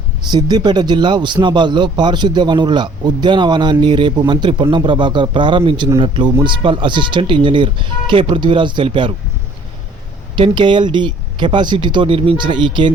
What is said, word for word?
సిద్దిపేట జిల్లా ఉస్నాబాద్లో పారిశుద్ధ్య వనరుల ఉద్యానవనాన్ని రేపు మంత్రి Ponnam Prabhakar ప్రారంభించనున్నట్లు municipal assistant engineer K Prithviraj తెలిపారు. టెన్ కేఎల్ డి కెపాసిటీతో నిర్మించిన ఈ కేంద్రం